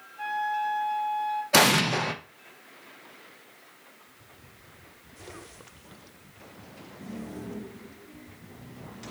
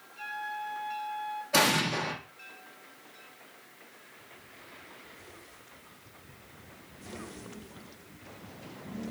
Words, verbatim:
(no speech)